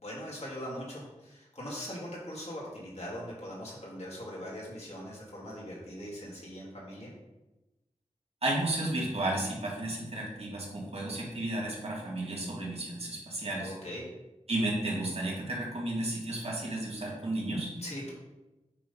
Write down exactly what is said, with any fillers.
Bueno, eso ayuda mucho. ¿Conoces algún recurso o actividad donde podamos aprender sobre varias misiones de forma divertida y sencilla en familia? Hay museos virtuales y páginas interactivas con juegos y actividades para familias sobre misiones espaciales. Ok, Dime, ¿te gustaría que te recomiende sitios fáciles de usar con niños? sí,